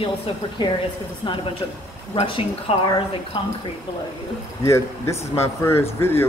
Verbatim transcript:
feel so precarious because it's not a bunch of rushing cars and concrete below you. Yeah, this is my first video